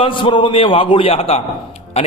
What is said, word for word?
વંશ પ્રૌઢને વાગોળ્યા હતા.